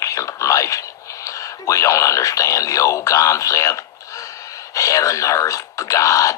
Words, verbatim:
information. We don't understand the old concept. Heaven, earth, God,